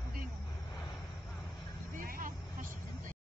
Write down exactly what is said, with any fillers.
我跟你讲，你别看他洗成怎样。